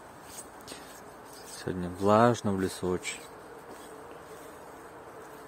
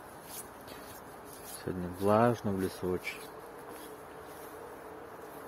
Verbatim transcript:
Сегодня влажно в лесу очень.